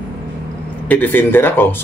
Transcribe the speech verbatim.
i-defender ako. So